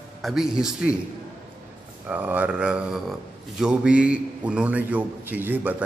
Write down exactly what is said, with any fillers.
अभी हिस्ट्री और जो भी उन्होंने जो चीज़ें बताई